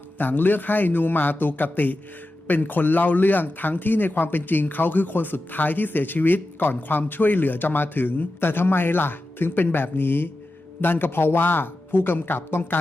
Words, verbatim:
หนังเลือกให้นูมาตูกติเป็นคนเล่าเรื่องทั้งที่ในความเป็นจริงเขาคือคนสุดท้ายที่เสียชีวิตก่อนความช่วยเหลือจะมาถึงแต่ทำไมล่ะถึงเป็นแบบนี้นั่นก็เพราะว่าผู้กำกับต้องการ